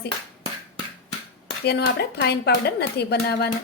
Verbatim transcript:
તેનો આપણે fine powder નથી બનાવવાનો.